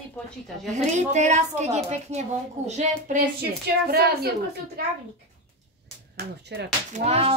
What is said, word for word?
Počítaš. Ja hry teraz, keď je pekne vonku. Že presne. Včera som som trávík. Áno, včera. Wow.